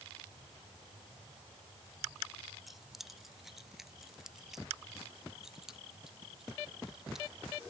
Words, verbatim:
(no speech)